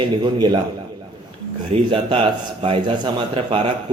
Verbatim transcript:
निघून गेला. घरी जाताच पायजाचा मात्र पारा